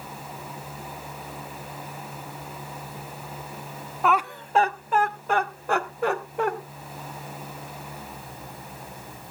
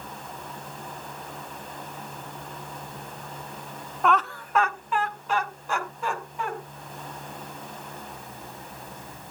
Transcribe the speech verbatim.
(no speech)